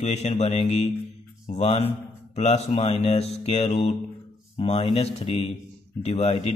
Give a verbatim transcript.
equation बनेगी one plus minus square root minus three divided